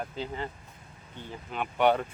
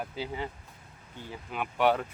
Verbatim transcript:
आते हैं कि यहाँ पर